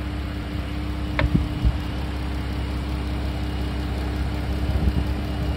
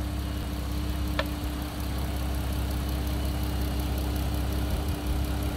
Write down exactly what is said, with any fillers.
(no speech)